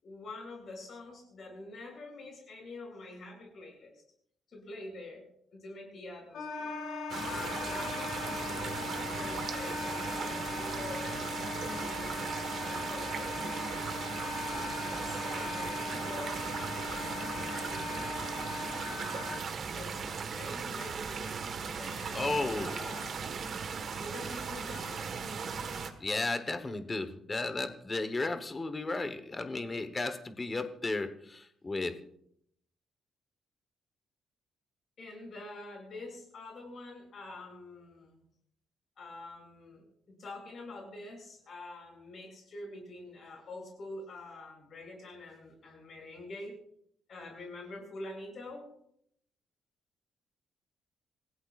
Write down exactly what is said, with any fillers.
one of the songs that never miss any of my happy playlists to play there and to make the atmosphere. Yeah, I definitely do. That, that, that you're absolutely right. I mean, it got to be up there with. And uh, this other one, um, um, talking about this uh, mixture between uh, old school uh, reggaeton and, and merengue. Uh, remember Fulanito?